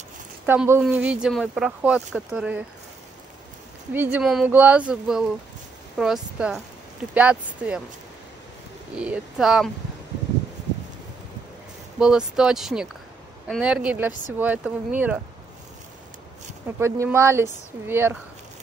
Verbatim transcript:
Там был невидимый проход, который видимому глазу был просто препятствием. И там был источник энергии для всего этого мира. Мы поднимались вверх.